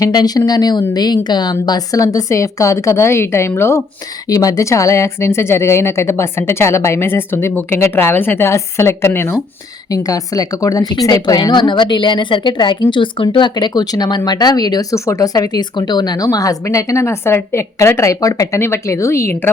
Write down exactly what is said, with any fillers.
ఇంటెన్షన్గానే ఉంది. ఇంకా బస్సులు అంతా సేఫ్ కాదు కదా ఈ టైంలో. ఈ మధ్య చాలా యాక్సిడెంట్సే జరిగాయి. నాకైతే బస్ అంటే చాలా భయం వేసేస్తుంది. ముఖ్యంగా ట్రావెల్స్ అయితే అస్సలు ఎక్కను నేను. ఇంకా అస్సలు ఎక్కకూడదని ఫిక్స్ అయిపోయాను. వన్ అవర్ డిలే అనేసరికి ట్రాకింగ్ చూసుకుంటూ అక్కడే కూర్చున్నాం అనమాట. వీడియోస్ ఫొటోస్ అవి తీసుకుంటూ ఉన్నాను. మా హస్బెండ్ అయితే నన్ను అస్సలు ఎక్కడ ట్రైపాడ్ పెట్టనివ్వట్లేదు. ఈ ఇంట్రో